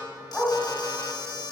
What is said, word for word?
(no speech)